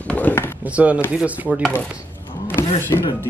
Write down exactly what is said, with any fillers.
What? It's a Adidas forty bucks. Oh, I've never seen a